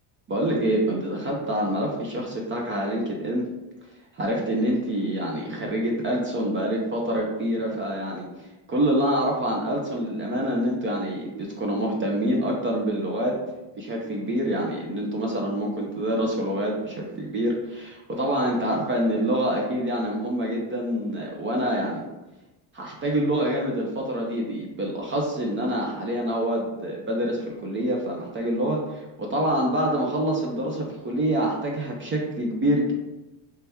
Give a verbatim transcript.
بقول لك ايه، كنت دخلت على الملف الشخصي بتاعك على لينكد ان. عرفت ان انت يعني خريجة ألسن بقالك فترة كبيرة، فيعني كل اللي انا اعرفه عن ألسن للأمانة ان انتوا يعني بتكونوا مهتمين اكتر باللغات بشكل كبير، يعني ان انتوا مثلا ممكن تدرسوا لغات بشكل كبير. وطبعا انت عارفة ان اللغة اكيد يعني مهمة جدا، وانا يعني هحتاج اللغة جامد الفترة دي دي بالأخص إن أنا حاليا أهوت بدرس في الكلية، فمحتاج اللغة. وطبعا بعد ما أخلص الدراسة في الكلية هحتاجها بشكل كبير